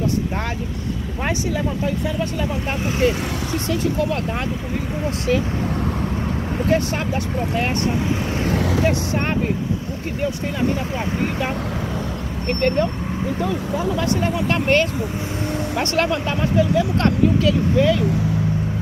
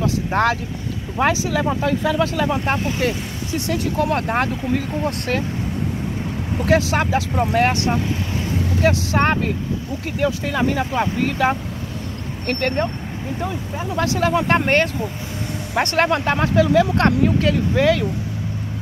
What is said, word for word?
a cidade, vai se levantar, o inferno vai se levantar porque se sente incomodado comigo e com você, porque sabe das promessas, porque sabe o que Deus tem na minha, na tua vida, entendeu? Então o inferno vai se levantar mesmo, vai se levantar, mas pelo mesmo caminho que ele veio,